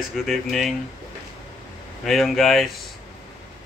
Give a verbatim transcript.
Good evening. Ngayon guys,